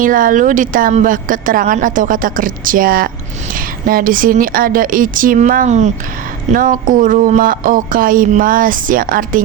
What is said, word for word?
Lalu ditambah keterangan atau kata kerja. Nah, di sini ada ichimang no kuruma o kaimasu yang artinya